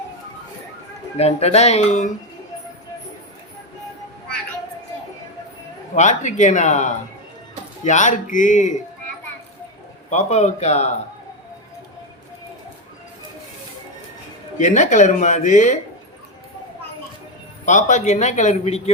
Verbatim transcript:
Dun-da-dang. Water கேனா? யாருக்கு? பாப்பாவுக்கா? என்ன கலருமா அது? பாப்பாக்கு என்ன கலர் பிடிக்கும்?